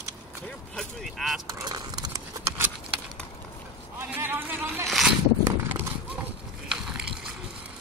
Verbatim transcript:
You're gonna punch me in the ass, bro. On net, on net, on net.